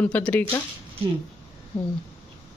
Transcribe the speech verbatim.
पत्री का।